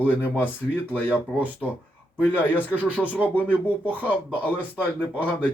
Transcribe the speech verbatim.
Коли нема світла, я просто пиляю. Я скажу, що зроблений був похабно, але сталь непогана.